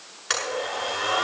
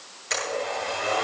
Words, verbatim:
(no speech)